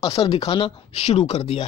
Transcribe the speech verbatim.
असर दिखाना शुरू कर दिया